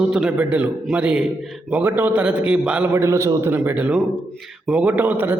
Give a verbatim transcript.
చదువుతున్న బిడ్డలు, మరి ఒకటవ తరగతికి బాలబడిలో చదువుతున్న బిడ్డలు ఒకటవ తరగతి